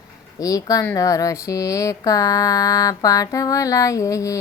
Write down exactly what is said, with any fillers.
एकंदर शेका पाठवला येही